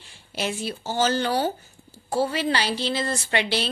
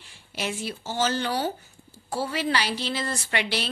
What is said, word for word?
As you all know, COVID nineteen is spreading